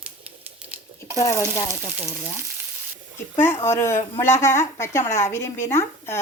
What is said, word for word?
இப்போ வெங்காயத்தை போடுறேன். இப்போ ஒரு மிளகாய், பச்சை மிளகாய் விரும்பினா